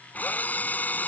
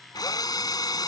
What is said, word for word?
(no speech)